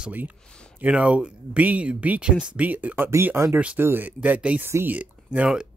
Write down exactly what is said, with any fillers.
You know, be be be be understood that they see it. You know,